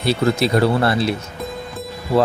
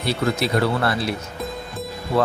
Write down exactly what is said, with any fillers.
ही कृती घडवून आणली व